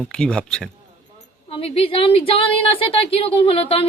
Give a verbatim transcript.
কি ভাবছেন? আমি আমি জানি না সেটা কি রকম হলো, তো আমি